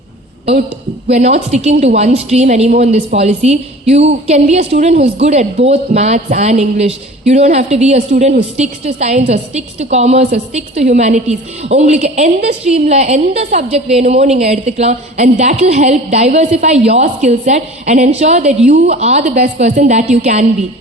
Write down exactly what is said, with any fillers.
We're not sticking to one stream anymore in this policy. You can be a student who's good at both maths and English. You don't have to be a student who sticks to science or sticks to commerce or sticks to humanities. உங்களுக்கு எந்த ஸ்ட்ரீம்ல எந்த subject வேணுமோ நீங்க எடுத்துக்கலாம், and that will help diversify your skill set and ensure that you are the best person that you can be.